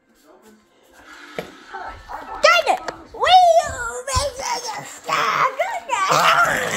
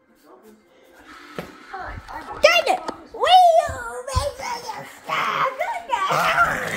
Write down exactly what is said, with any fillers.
Dang it! We are making a stack!